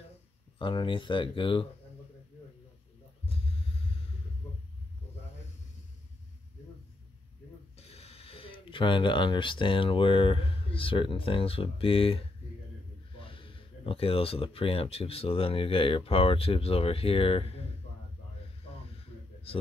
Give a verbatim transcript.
underneath that goo. Trying to understand where certain things would be. Okay, those are the preamp tubes. So then you got your power tubes over here.